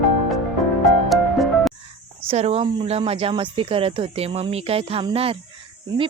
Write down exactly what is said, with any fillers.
सर्व मुलं मजा मस्ती करत होते. मग मी काय थांबणार? मी